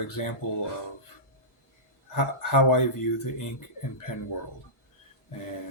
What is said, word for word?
example of how, how I view the ink and pen world. And